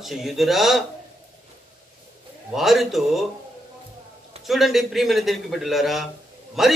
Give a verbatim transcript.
చేయుదురా? వారితో చూడండి ప్రియమైన దేవుని బిడ్డలారా, మరి